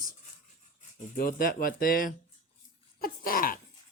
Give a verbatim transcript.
We'll build that right there. What's that?